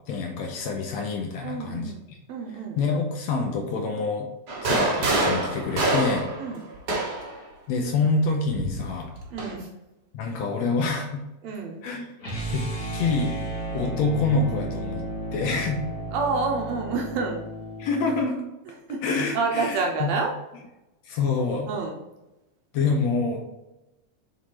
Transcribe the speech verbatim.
てんやんか、久々にみたいな感じで、うんうん、で奥さんと子供連れて来てくれて、うん、でその時にさ、うん、なんか俺は、うん、てっきり男の子やと思ってああうんうん赤ちゃんかなそう、うん、でも